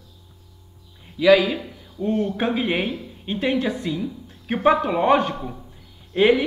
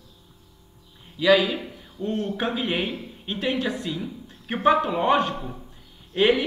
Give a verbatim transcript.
E aí, o Canguilhem entende assim que o patológico, ele